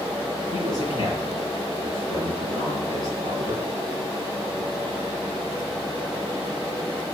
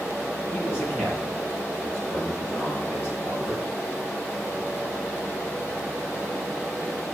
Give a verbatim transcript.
He was a Catholic, but his mom was a Albert.